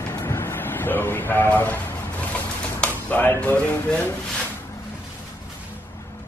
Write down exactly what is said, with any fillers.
So we have side loading bin.